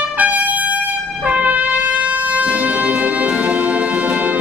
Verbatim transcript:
(no speech)